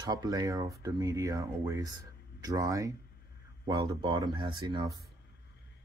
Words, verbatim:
top layer of the media always dry, while the bottom has enough